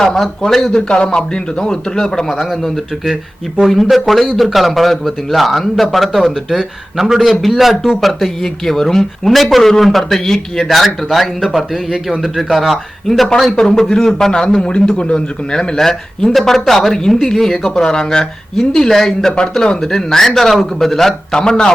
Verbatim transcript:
கொலையுதிர் காலம் அப்படின்றதும் ஒரு த்ரில்லர் படமா தாங்க வந்து வந்துட்டு இருக்கு. இப்போ இந்த கொலையுதிர் காலம் படம் இருக்கு பாத்தீங்களா, அந்த படத்தை வந்துட்டு நம்மளுடைய பில்லா டூ படத்தை இயக்கிய வரும் உன்னை போல் ஒருவன் படத்தை இயக்கிய டைரக்டர் தான் இந்த படத்தையும் இயக்கி வந்துட்டு இருக்காராம். இந்த படம் இப்ப ரொம்ப விறுவிறுப்பா நடந்து முடிந்து கொண்டு வந்திருக்கும் நிலைமையில இந்த படத்தை அவர் ஹிந்திலையும் இயக்க போறாங்க. ஹிந்தியில இந்த படத்துல வந்துட்டு நயன்தாராவுக்கு பதிலா தமன்னா